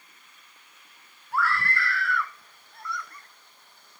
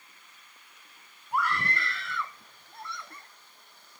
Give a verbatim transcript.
(no speech)